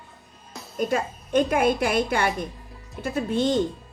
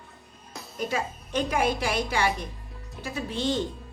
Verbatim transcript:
এটা এটা এটা এটা আগে, এটা তো ভি,